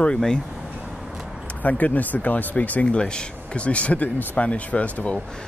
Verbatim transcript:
through me. Thank goodness the guy speaks English, because he said it in Spanish first of all.